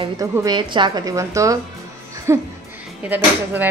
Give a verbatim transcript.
अभी तो हुए चाय कधी बनतो इथं डोक्याचं